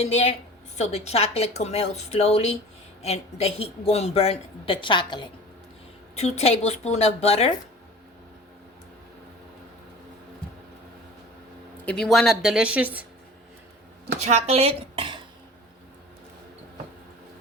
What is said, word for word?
in there so the chocolate can melt slowly and the heat won't burn the chocolate. Two tablespoons of butter. If you want a delicious chocolate,